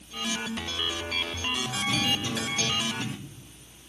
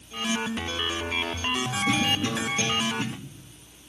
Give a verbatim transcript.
(no speech)